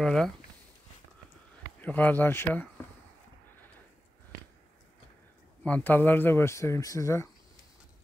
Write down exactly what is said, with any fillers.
Böyle yukarıdan aşağı. Mantarları da göstereyim size.